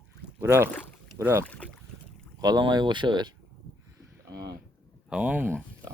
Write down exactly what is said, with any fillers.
Bırak. Bırak. Kalamayı boşa ver. Tamam. Tamam mı? Tamam.